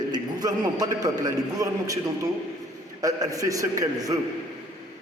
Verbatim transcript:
Les gouvernements, pas des peuples, les gouvernements occidentaux, elle, elle fait ce qu'elle veut.